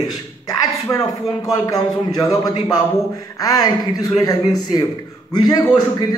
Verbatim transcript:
That's when a phone call comes from Jagapati Babu and Kirti Suresh has been saved. Vijay goes to Kirti